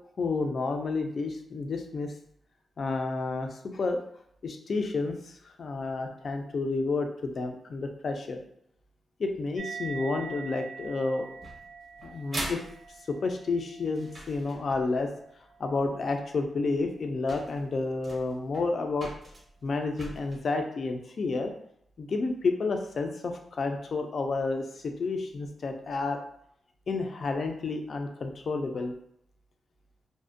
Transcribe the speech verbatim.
who normally dis- dismiss uh, superstitions uh, tend to revert to them under pressure. It makes me wonder, like, uh, mm, if superstitions, you know, are less about actual belief in luck and uh, more about managing anxiety and fear, giving people a sense of control over situations that are inherently uncontrollable.